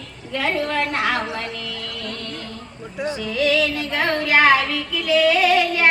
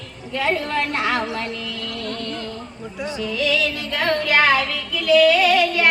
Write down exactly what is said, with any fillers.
गर्व नामने शेण गौऱ्या विकले